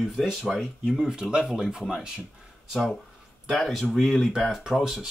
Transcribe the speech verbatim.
Move this way, you move the level information. So that is a really bad process.